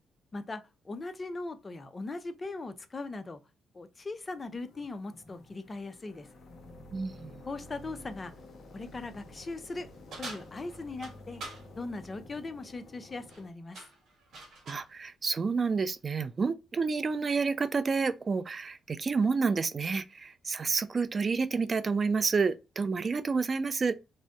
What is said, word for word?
また、同じノートや同じペンを使うなど、こう小さなルーティンを持つと切り替えやすいです。うん。こうした動作が、これから学習するという合図になって、どんな状況でも集中しやすくなります。あ、そうなんですね。本当にいろんなやり方で、こう、できるもんなんですね。早速取り入れてみたいと思います。どうもありがとうございます。